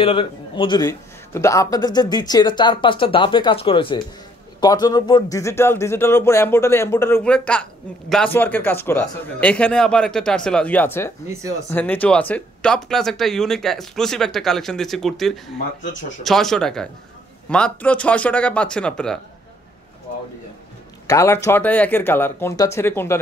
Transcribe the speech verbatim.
মজুরি, কিন্তু আপনাদের যে দিচ্ছে এটা চার পাঁচটা ধাপে কাজ করেছে। কটনের উপর ডিজিটাল, ডিজিটালের উপর এমব্রয়ডারি, এমব্রয়ডারির উপরে গ্লাস ওয়ার্কের কাজ করা। এখানে আবার একটা টার্সেল ইয়ে আছে, নিচেও আছে। টপ ক্লাস একটা ইউনিক এক্সক্লুসিভ একটা কালেকশন দিচ্ছি কুর্তির মাত্র ছয়শো টাকায়। মাত্র ছয়শো টাকায় পাচ্ছেন আপনারা। কালার ছটাই একের কালার, কোনটা ছেড়ে কোনটা